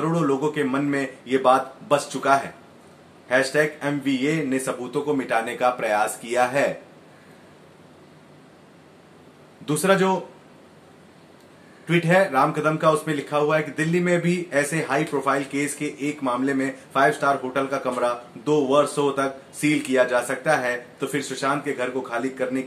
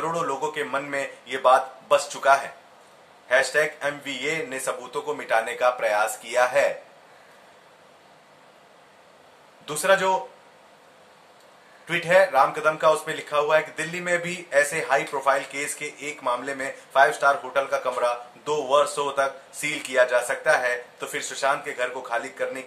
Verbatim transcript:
करोड़ों लोगों के मन में ये बात बस चुका है। हैशटैग एम वी ए ने सबूतों को मिटाने का प्रयास किया है। दूसरा जो ट्वीट है राम कदम का, उसमें लिखा हुआ है कि दिल्ली में भी ऐसे हाई प्रोफाइल केस के एक मामले में फाइव स्टार होटल का कमरा दो वर्षों तक सील किया जा सकता है, तो फिर सुशांत के घर को खाली करने